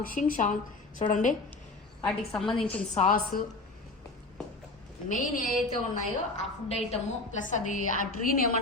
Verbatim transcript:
షింగ్ Shang చూడండి, వాటికి సంబంధించిన సాసు మెయిన్ ఏదైతే ఉన్నాయో ఆ ఫుడ్ ఐటము ప్లస్ అది ఆ ట్రీని ఏమంటారు